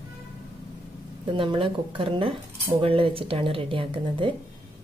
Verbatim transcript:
ഇത് നമ്മൾ കുക്കറിന്റെ മുകളിൽ വെച്ചിട്ടാണ് റെഡിയാക്കുന്നത്.